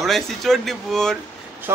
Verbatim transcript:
আমরা এসেছি চণ্ডীপুর।